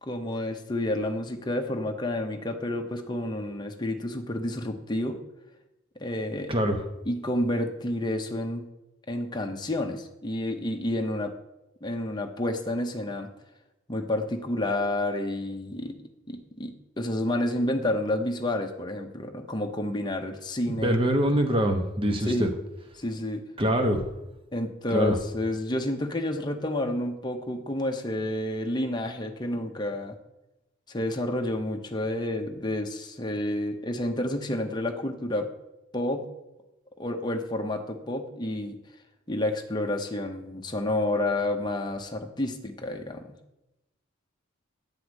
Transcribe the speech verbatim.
como estudiar la música de forma académica, pero pues con un espíritu súper disruptivo, eh, Claro. y convertir eso en, en canciones y, y- y en una, en una puesta en escena muy particular y, y- y- o sea, esos manes inventaron las visuales, por ejemplo, ¿no? Como combinar el cine. Velvet Underground, dice usted. Sí, sí, sí. Claro, claro. Entonces, yo siento que ellos retomaron un poco como ese linaje que nunca se desarrolló mucho de, de ese- esa intersección entre la cultura pop o, o el formato pop y, y la exploración sonora más artística, digamos.